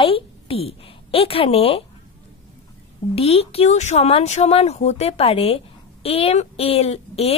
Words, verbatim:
By T. এখানে D Q সমান সমান হতে পারে এম এল এ